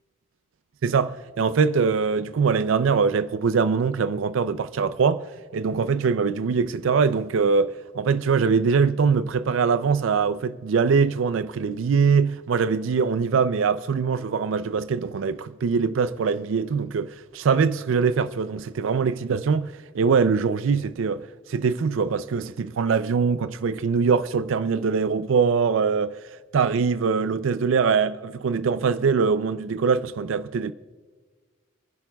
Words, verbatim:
C'est ça. Et en fait, euh, du coup, moi, l'année dernière, euh, j'avais proposé à mon oncle, à mon grand-père de partir à Troyes. Et donc, en fait, tu vois, il m'avait dit oui, et cetera. Et donc, euh, en fait, tu vois, j'avais déjà eu le temps de me préparer à l'avance à- au fait d'y aller. Tu vois, on avait pris les billets. Moi, j'avais dit, on y va, mais absolument, je veux voir un match de basket. Donc, on avait pris- payé les places pour la N B A et tout. Donc, euh, je savais tout ce que j'allais faire, tu vois. Donc, c'était vraiment l'excitation. Et ouais, le jour J, c'était euh, c'était fou, tu vois, parce que c'était prendre l'avion. Quand tu vois écrit New York sur le terminal de l'aéroport. euh, T'arrives, euh, l'hôtesse de l'air, elle- vu qu'on était en face d'elle euh, au moment du décollage, parce qu'on était à côté des